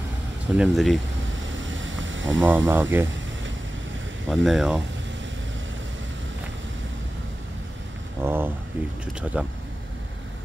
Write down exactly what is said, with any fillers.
손님들이 어마어마하게 왔네요. 어, 이 주차장